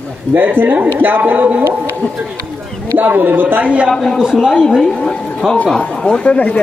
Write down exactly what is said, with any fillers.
गए थे ना, क्या बोले भैया, क्या बोले बताइए आप, इनको सुनाइए भाई। हम कहाँ